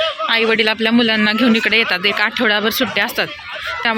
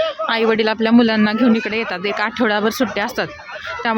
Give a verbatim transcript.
आई वडील आपल्या मुलांना घेऊन इकडे येतात. एक आठवडाभर सुट्ट्या असतात त्यामुळे